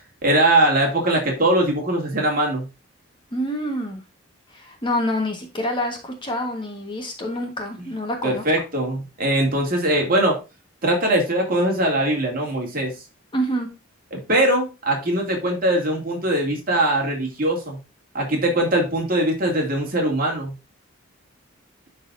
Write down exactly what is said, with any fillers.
Era la época en la que todos los dibujos los hacían a mano. Mm. No, no, ni siquiera la he escuchado ni visto nunca. No la conozco. Perfecto. Eh, entonces, eh, bueno, trata la historia, conoces a la Biblia, ¿no? Moisés. Ujú. Eh, Pero aquí no te cuenta desde un punto de vista religioso. Aquí te cuenta el punto de vista desde un ser humano.